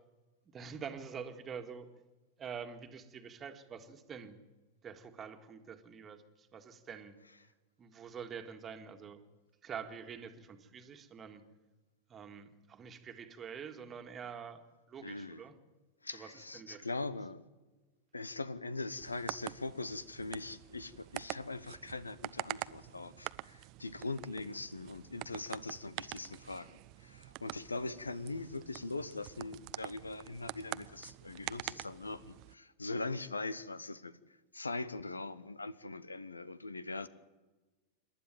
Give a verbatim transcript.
dann, dann ist es halt auch wieder so, ähm, wie du es dir beschreibst. Was ist denn der fokale Punkt des Universums? Was ist denn, wo soll der denn sein? Also klar, wir reden jetzt nicht von physisch, sondern ähm, auch nicht spirituell, sondern eher logisch, oder? So, was ist denn Ich der Fokus? glaube, ich glaube am Ende des Tages, der Fokus ist für mich, ich, ich habe einfach keine Antwort auf die grundlegendsten und interessantesten und wichtigsten Fragen. Und ich glaube, ich kann nie wirklich loslassen, darüber immer wieder mit Gehirn zusammenwirken, solange ich weiß, was es mit Zeit und Raum und Anfang und Ende und Universum